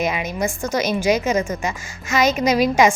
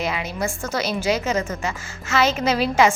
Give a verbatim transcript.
आणि मस्त तो एन्जॉय करत होता. हा एक नवीन टास्क